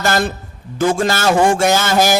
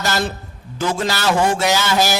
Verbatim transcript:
उत्पादन दोगुना हो गया है।